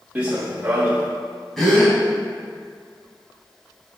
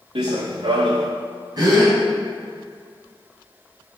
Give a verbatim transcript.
Listen, Ronnie.